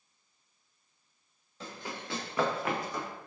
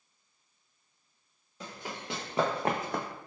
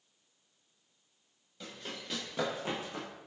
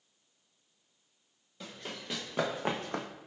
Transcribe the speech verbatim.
(no speech)